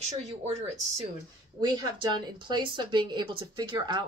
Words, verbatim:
sure you order it soon. We have done, in place of being able to figure out